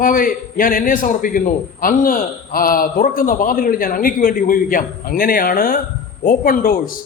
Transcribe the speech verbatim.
കർത്താവേ, ഞാൻ എന്നെ സമർപ്പിക്കുന്നു, അങ്ങ് തുറക്കുന്ന വാതിലുകൾ ഞാൻ അങ്ങയ്ക്ക് വേണ്ടി ഉപയോഗിക്കാം. അങ്ങനെയാണ് ഓപ്പൺ ഡോഴ്സ്